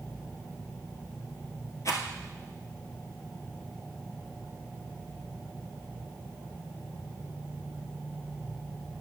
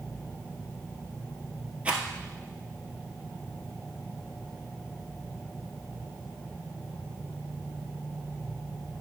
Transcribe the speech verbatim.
(no speech)